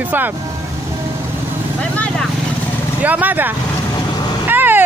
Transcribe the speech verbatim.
farm? My mother. Your mother?